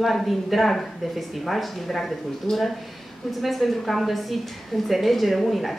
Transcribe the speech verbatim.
doar din drag de festival și din drag de cultură. Mulțumesc pentru că am găsit înțelegere unii la